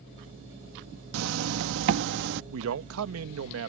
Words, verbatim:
We don't come in no matter